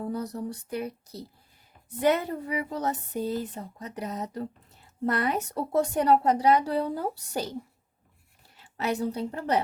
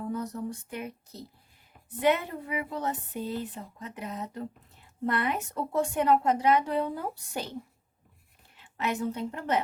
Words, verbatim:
Então, nós vamos ter que zero vírgula seis ao quadrado, mais o cosseno ao quadrado eu não sei, mas não tem problema.